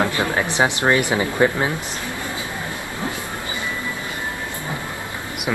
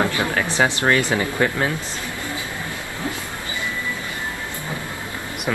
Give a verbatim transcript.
bunch of accessories and equipment.